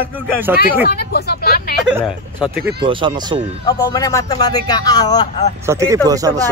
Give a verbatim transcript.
Sodik kuwi basa planet. Lah, sodik kuwi basa nesu. Apa meneh matematika Allah. Sodik kuwi basa nesu.